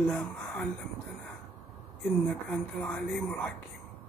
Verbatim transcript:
ما علمتنا إنك أنت العليم الحكيم.